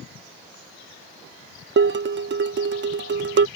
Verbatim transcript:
(no speech)